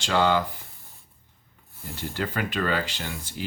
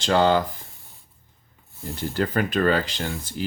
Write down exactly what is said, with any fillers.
off into different directions.